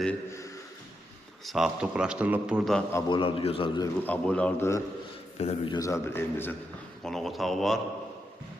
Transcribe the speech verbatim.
Saat topraşdırılıb burada. Aboylar gözəl, aboylardır. Belə bir gözəl bir evimizin qonaq otağı var.